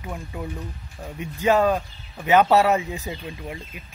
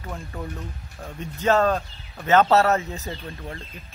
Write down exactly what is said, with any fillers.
వంటోళ్ళు విద్యా వ్యాపారాలు చేసేటువంటి వాళ్ళు